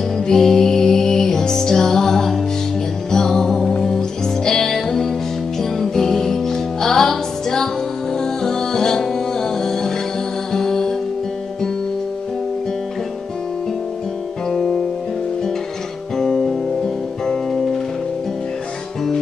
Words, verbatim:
Be a star, you know this end can be a star.